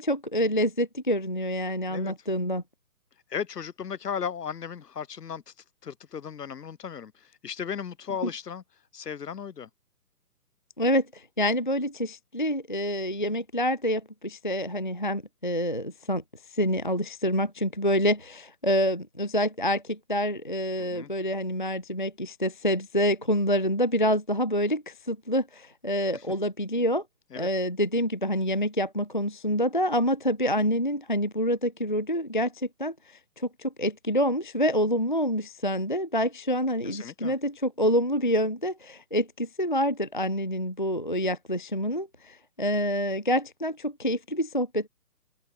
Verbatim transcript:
Çok, eee, lezzetli görünüyor yani Evet. anlattığından. Evet, çocukluğumdaki hâlâ o annemin harçından tı tı tırtıkladığım dönemleri unutamıyorum. İşte, beni mutfağa Hı hı. alıştıran, sevdiren oydu. Evet, yani, böyle, çeşitli, eee, yemekler de yapıp, işte, hani, hem, eee, san seni alıştırmak çünkü, böyle, eee, özellikle erkekler, Hı eee, hı. böyle, hani, mercimek, işte, sebze konularında biraz daha, böyle, kısıtlı, eee, olabiliyor. Evet. Eee, dediğim gibi, hani, yemek yapma konusunda da ama tabii annenin, hani, buradaki rolü gerçekten çok çok etkili olmuş ve olumlu olmuş sende. Belki şu an, hani, Kesinlikle. ilişkine de çok olumlu bir yönde etkisi vardır annenin bu yaklaşımının. Eee, gerçekten çok keyifli bir sohbet